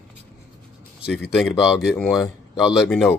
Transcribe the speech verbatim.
See if you're thinking about getting one. Y'all let me know.